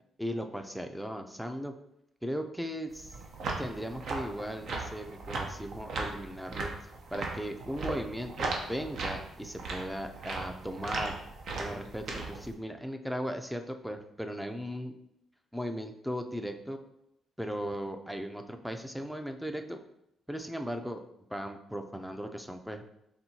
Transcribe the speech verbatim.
y lo cual se ha ido avanzando. Creo que es- tendríamos que igual ese microracismo eliminarlo para que un movimiento venga y se pueda ah, tomar como respeto. Porque sí, mira, en Nicaragua es cierto, pues, pero no hay un movimiento directo, pero hay en otros países hay un movimiento directo, pero sin embargo van profanando lo que son, pues,